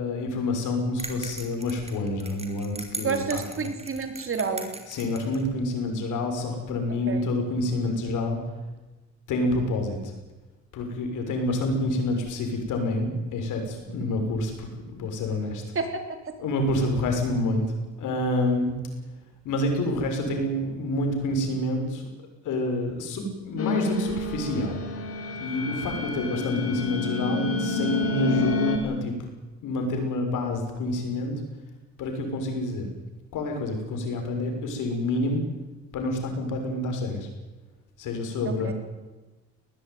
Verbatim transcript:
a informação como se fosse uma esponja. Que, Gostas ah, de conhecimento geral? Sim, gosto muito de conhecimento geral, só que para mim okay. todo o conhecimento geral tem um propósito. Porque eu tenho bastante conhecimento específico também, exceto no meu curso, porque vou ser honesto. O meu curso aborrece-me muito. Um, mas em tudo o resto eu tenho muito conhecimento, uh, su- mais do que superficial. E o facto de ter bastante conhecimento geral sempre me ajuda a tipo, manter uma base de conhecimento para que eu consiga dizer qualquer coisa que eu consiga aprender, eu sei o mínimo para não estar completamente às cegas. Seja sobre okay.